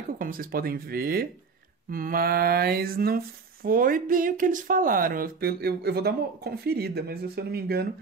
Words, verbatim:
como vocês podem ver, mas não foi bem o que eles falaram. Eu, eu, eu vou dar uma conferida, mas se eu não me engano,